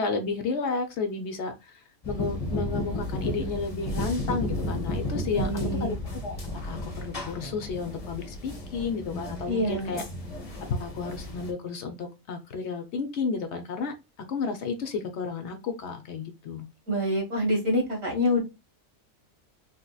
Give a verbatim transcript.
Lebih rileks, lebih bisa menge mengemukakan idenya lebih lantang gitu kan. Nah itu sih yang aku tuh kadang Mhm. bingung, apakah aku perlu kursus ya untuk public speaking gitu kan, atau mungkin Iya. kayak apakah aku harus ngambil kursus untuk, eee, critical thinking gitu kan, karena aku ngerasa itu sih kekurangan aku Kak, kayak gitu. Baik, wah di sini Kakaknya ud